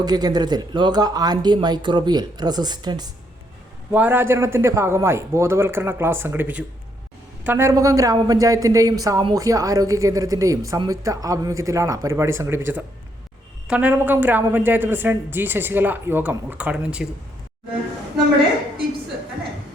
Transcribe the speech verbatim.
ആരോഗ്യ കേന്ദ്രത്തിൽ ലോക ആൻറ്റി മൈക്രോബിയൽ റെസിസ്റ്റൻസ് വാരാചരണത്തിൻ്റെ ഭാഗമായി ബോധവൽക്കരണ ക്ലാസ് സംഘടിപ്പിച്ചു. തണ്ണീർമുഖം ഗ്രാമപഞ്ചായത്തിൻ്റെയും സാമൂഹ്യ ആരോഗ്യ കേന്ദ്രത്തിൻ്റെയും സംയുക്ത ആഭിമുഖ്യത്തിലാണ് പരിപാടി സംഘടിപ്പിച്ചത്. തണ്ണീർമുഖം ഗ്രാമപഞ്ചായത്ത് പ്രസിഡന്റ് ജി ശശികല യോഗം ഉദ്ഘാടനം ചെയ്തു. നമ്മുടെ ടിപ്സ് അല്ലേ